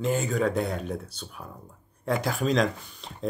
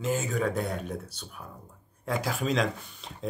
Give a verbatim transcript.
neye göre değerledi? Subhanallah. Yani tahminen